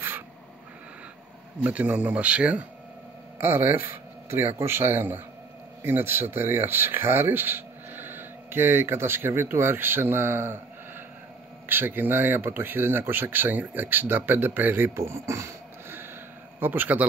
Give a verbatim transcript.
με την ονομασία αρ εφ τριακόσια ένα. Είναι της εταιρείας Harris και η κατασκευή του άρχισε να ξεκινάει από το χίλια εννιακόσια εξήντα πέντε περίπου. Όπως καταλαβαίνετε,